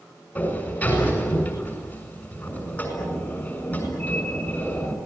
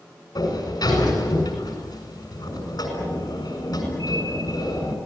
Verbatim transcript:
(no speech)